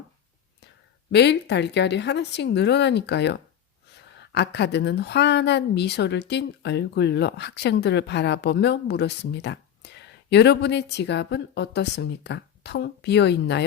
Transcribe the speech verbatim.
매일 달걀이 하나씩 늘어나니까요. 아카드는 환한 미소를 띤 얼굴로 학생들을 바라보며 물었습니다. 여러분의 지갑은 어떻습니까? 텅 비어 있나요?